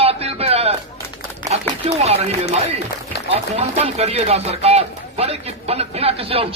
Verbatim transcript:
दिल में है, आखिर क्यों आ रही है भाई? आप मंथन करिएगा सरकार, बड़े कि बिना किसी